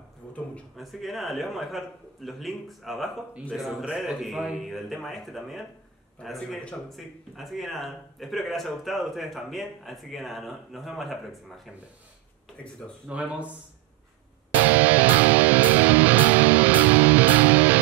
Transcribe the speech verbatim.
Me gustó mucho. Así que nada, les vamos a dejar los links abajo Instagram, de sus redes y del tema este también. Así que, sí, así que nada, espero que les haya gustado a ustedes también. Así que nada, no, nos vemos la próxima, gente. Éxitos. Nos vemos.